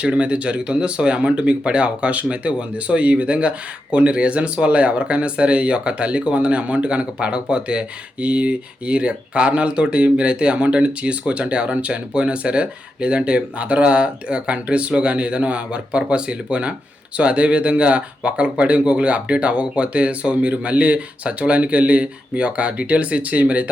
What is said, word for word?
చేయడం అయితే జరుగుతుంది. సో అమౌంట్ మీకు పడే అవకాశం అయితే ఉంది. సో ఈ విధంగా కొన్ని రీజన్స్ వల్ల ఎవరికైనా సరే ఈ యొక్క తల్లికి వందనం అమౌంట్ కనుక పడకపోతే ఈ ఈ కారణాలతోటి మీరైతే అమౌంట్ అనేది తీసుకోవచ్చు. అంటే ఎవరైనా చనిపోయినా సరే, లేదంటే అదర్ కంట్రీస్లో కానీ ఏదైనా వర్క్ పర్పస్ వెళ్ళిపోయినా, సో అదేవిధంగా ఒకరికి పడి ఇంకొకరికి అప్డేట్ అవ్వకపోతే, సో మీరు మళ్ళీ సచివాలయానికి వెళ్ళి మీ యొక్క డీటెయిల్స్ ఇచ్చి మీరైతే